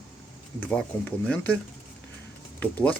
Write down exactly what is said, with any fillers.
два компоненти, то пласт